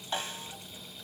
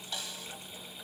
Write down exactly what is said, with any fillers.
(no speech)